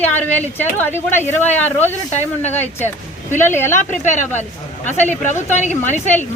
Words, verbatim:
ఆరు వేలు ఇచ్చారు, అది కూడా ఇరవై ఆరు రోజులు టైం ఉండగా ఇచ్చారు. పిల్లలు ఎలా ప్రిపేర్ అవ్వాలి? అసలు ఈ ప్రభుత్వానికి మనిషే